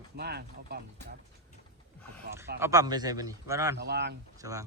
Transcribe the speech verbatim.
มาเอาปั๊มครับเอาปั๊มไปใส่บนนี้ว่านอนสว่างสว่าง